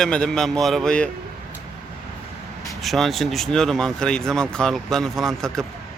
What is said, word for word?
Sevmedim ben bu arabayı. Şu an için düşünüyorum, Ankara'ya gittiğim zaman karlıklarını falan takıp